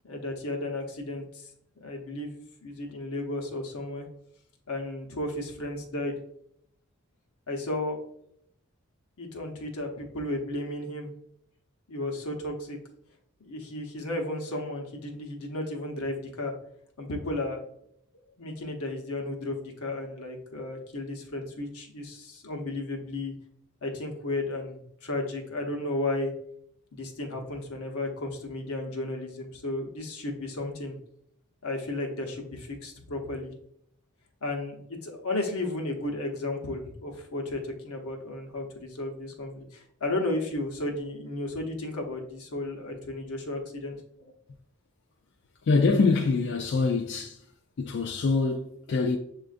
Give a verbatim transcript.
uh, that he had an accident. I believe is it in Lagos or somewhere, and two of his friends died. I saw it on Twitter. People were blaming him. He was so toxic. He he's not even someone. He did he did not even drive the car, and people are making it that he's the one who drove the car and like uh, killed his friends, which is unbelievably, I think, weird and tragic. I don't know why this thing happens whenever it comes to media and journalism. So this should be something I feel like that should be fixed properly. And it's honestly even a good example of what we're talking about on how to resolve this conflict. I don't know if you saw the news. What do you think about this whole Anthony Joshua accident? Yeah, definitely. I saw it. It was so terrible.